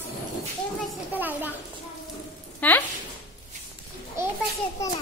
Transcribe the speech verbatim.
ए पर से तो लग रहा है। हैं? ए पर से तो लग